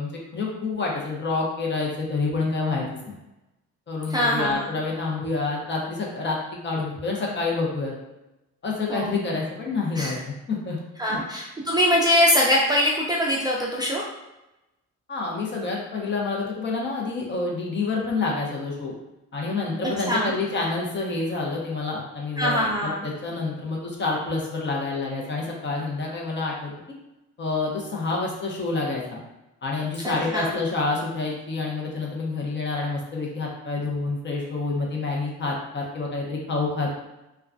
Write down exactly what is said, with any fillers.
म्हणजे म्हणजे खूप वाटायचं ड्रॉ करायचे तरी पण काय व्हायचंच नाही. करून हां, बघूया, हां. थोडा वेळ थांबूया, रात्री सका रात्री काढून बघूया, सकाळी बघूयात. असं काहीतरी हो. करायचं पण नाही व्हायचं. हां. तुम्ही म्हणजे सगळ्यात पहिले कुठे बघितला होता तो शो? हां, मी सगळ्यात पहिला मला तर तो पहिला ना आधी अ, डी-डीवर पण लागायचा तो शो आणि नंतर मग त्यांच्या अच्छा. काहीतरी चॅनल्सचं हे झालं ते मला आता मी हां, जरा हां, मग हां. त्याच्यानंतर मग तो स्टार प्लसवर लागायला लागायचा आणि सकाळ संध्याकाळी मला आठवतं, की अ, तो सहा वाजता शो लागायचा आणि आमची अच्छा. साडे पाच ला शाळा सुटायची आणि मग त्याच्यानंतर मी घरी येणार आणि मस्तपैकी हात धुवून, फ्रेश होऊन, मग ती मॅगी खात-खात किंवा काहीतरी खाऊ खात